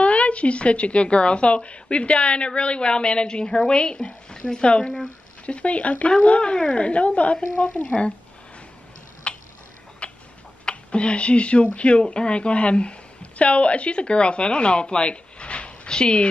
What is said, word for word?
Oh, she's such a good girl. So we've done really well managing her weight. Can I so her now? Just wait. I'll get I love her. I know, but I've been loving her. Yeah, she's so cute. All right, go ahead. So she's a girl, so I don't know if like she's